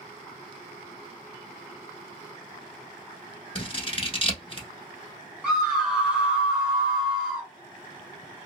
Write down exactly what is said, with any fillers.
(no speech)